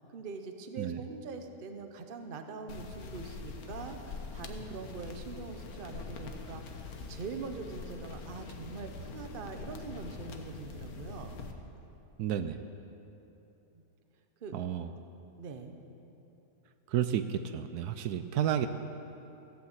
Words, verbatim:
근데 이제 집에서 네. 혼자 있을 때는 가장 나다운 모습으로 있으니까 다른 그런 거에 신경을 쓰지 않아도 되니까 제일 먼저 드는 생각은 '아 정말 편하다.' 이런 생각이 제일 먼저 들더라고요. 네네. 그 어. 네. 그럴 수 있겠죠. 네 확실히 편하게